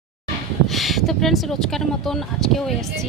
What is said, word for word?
তো ফ্রেন্ডস রোজকার মতন আজকেও এসেছি